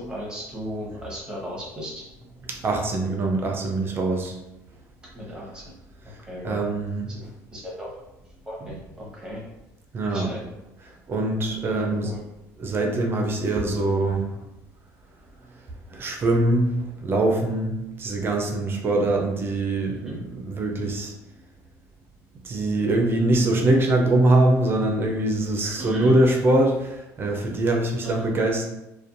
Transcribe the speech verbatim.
Als du, als du da raus bist? achtzehn, genau, mit achtzehn bin ich raus. Mit achtzehn, okay. Ähm, das ist ja doch sportlich, okay. Ja. Schnell. Und ähm, seitdem habe ich eher so Schwimmen, Laufen, diese ganzen Sportarten, die wirklich, die irgendwie nicht so Schnickschnack drum haben, sondern irgendwie dieses so nur der Sport, äh, für die habe ich mich dann begeistert.